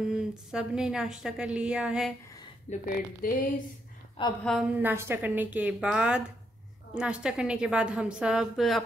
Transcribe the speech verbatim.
सब ने नाश्ता कर लिया है। Look at this. अब हम नाश्ता करने के बाद नाश्ता करने के बाद हम सब